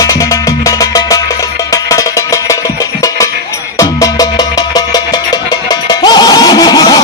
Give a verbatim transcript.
(no speech)